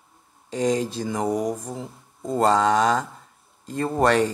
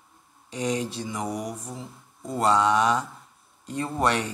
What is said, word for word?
é de novo o A e o E.